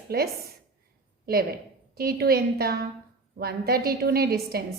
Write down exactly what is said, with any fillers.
Plus eleven. Tea two ఎంత? One thirty టూనే distance.